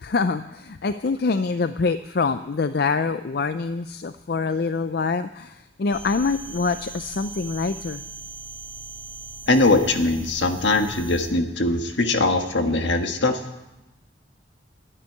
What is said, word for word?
I think I need a break from the dire warnings for a little while. You know, I might watch uh, something lighter. I know what you mean. Sometimes you just need to switch off from the heavy stuff.